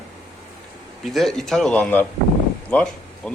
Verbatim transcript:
Bir de ithal olanlar var.